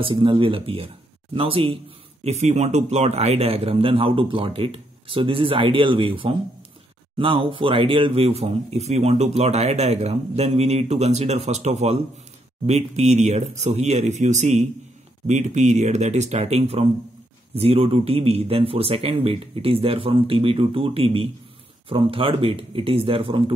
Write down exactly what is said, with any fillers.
signal will appear. Now see, if we want to plot eye diagram, then how to plot it? So this is ideal waveform. Now for ideal waveform, if we want to plot eye diagram, then we need to consider first of all bit period. So here if you see bit period, that is starting from zero to T B, then for second bit it is there from T B to two T B, from third bit it is there from two